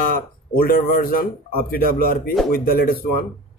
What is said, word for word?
older version of T W R P with the latest one.